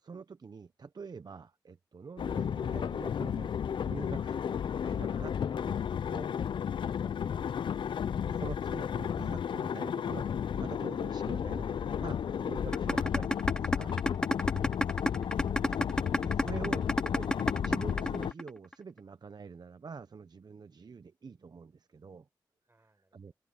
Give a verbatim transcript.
その時に、例えば、えっと、飲んでる時に夕方かなとかその次の日の朝とか早くかなとか、まだ本当にしきれないので、まあ、私も考えてるんですが、それを自分でその費用を全て賄えるならば、その自分の自由でいいと思うんですけど、ああ、なるあの、